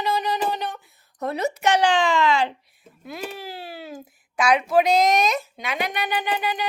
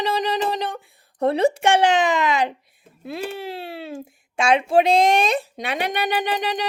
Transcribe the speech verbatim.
no no no no হলুদ colour হুম তারপরে না না না না না না